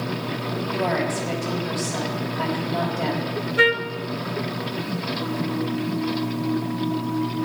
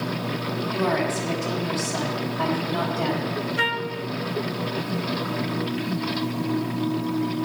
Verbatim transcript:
You are expecting your son. I do not doubt it.